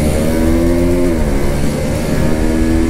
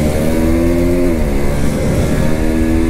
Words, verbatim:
(no speech)